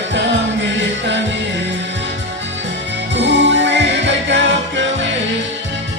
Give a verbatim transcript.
kami tani.